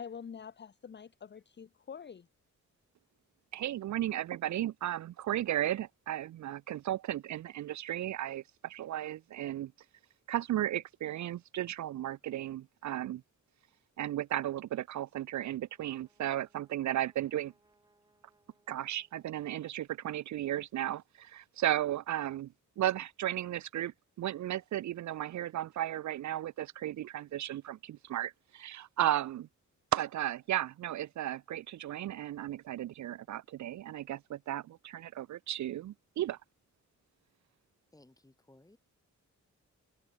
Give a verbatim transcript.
I will now pass the mic over to Corey. Hey, good morning, everybody. I'm Corey Garrett. I'm a consultant in the industry. I specialize in customer experience, digital marketing, um, and with that, a little bit of call center in between. So it's something that I've been doing. Gosh, I've been in the industry for twenty-two years now. So um, love joining this group. Wouldn't miss it, even though my hair is on fire right now with this crazy transition from CubeSmart. Um, but uh, yeah, no, it's uh, great to join, and I'm excited to hear about today. And I guess with that, we'll turn it over to Eva. Thank you, Corey.